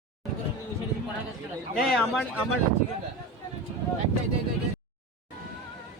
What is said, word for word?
আমার আমার